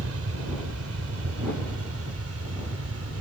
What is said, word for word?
(no speech)